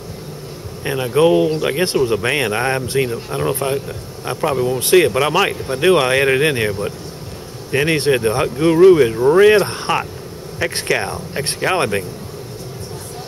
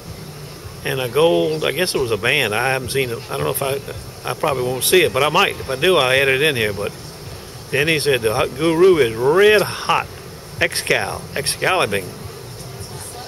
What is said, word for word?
and a gold, I guess it was a band. I haven't seen it. I don't know if I, I probably won't see it, but I might. If I do, I'll add it in here. But then he said the Guru is red hot. Excal, excalibing.